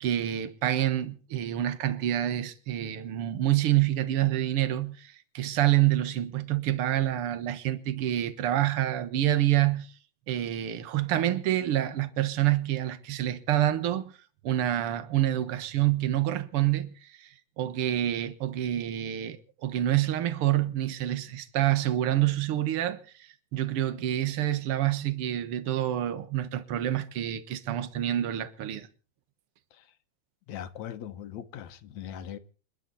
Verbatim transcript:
que paguen eh, unas cantidades eh, muy significativas de dinero que salen de los impuestos que paga la, la gente que trabaja día a día, eh, justamente la- las personas que, a las que se les está dando una, una educación que no corresponde o que, o que, o que no es la mejor, ni se les está asegurando su seguridad. Yo creo que esa es la base que, de todos nuestros problemas que, que estamos teniendo en la actualidad. De acuerdo, Lucas, me ale-